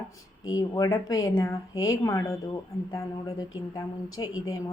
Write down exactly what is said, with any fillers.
ಈ ವಡೆ ಪೇಯನ ಹೇಗೆ ಮಾಡೋದು ಅಂತ ನೋಡೋದಕ್ಕಿಂತ ಮುಂಚೆ ಇದೇ